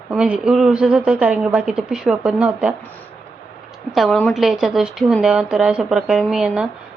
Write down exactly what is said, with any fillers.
म्हणजे एवढंच होतं, कारण की बाकीच्या पिशव्या पण नव्हत्या, त्यामुळे म्हटलं याच्यातच ठेवून द्यावं. तर अशा प्रकारे मी आहे ना